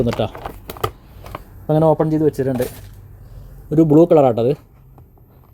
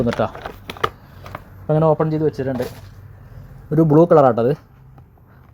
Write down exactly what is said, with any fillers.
എന്നിട്ടാ അങ്ങനെ ഓപ്പൺ ചെയ്ത് വെച്ചിട്ടുണ്ട്. ഒരു ബ്ലൂ കളറാട്ടത്.